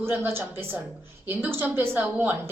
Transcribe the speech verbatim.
క్రూరంగా చంపేశాడు. ఎందుకు చంపేశావు అంటే